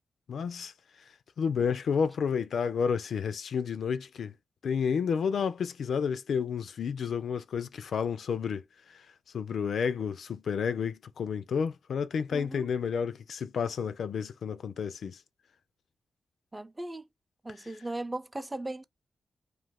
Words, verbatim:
Mas tudo bem, acho que eu vou aproveitar agora esse restinho de noite que tem ainda. Eu vou dar uma pesquisada, ver se tem alguns vídeos, algumas coisas que falam sobre, sobre o ego, superego aí que tu comentou, para tentar Uhum, entender melhor o que que se passa na cabeça quando acontece isso. tá bem. Às vezes não é bom ficar sabendo.